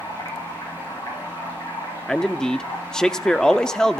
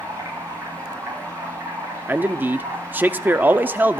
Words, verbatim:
And indeed, Shakespeare always held